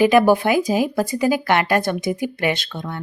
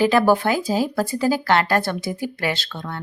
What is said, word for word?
બટેટા બફાઈ જાય પછી તેને કાંટા ચમચીથી પ્રેસ કરવાના.